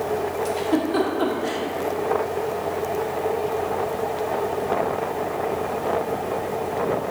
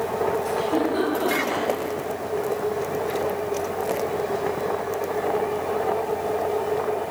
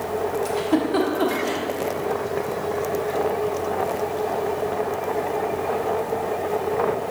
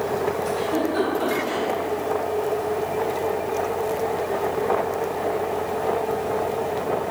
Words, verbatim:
(no speech)